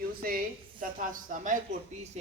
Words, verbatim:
उसे तथा समय को टी से